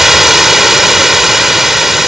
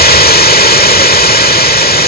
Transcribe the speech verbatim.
(no speech)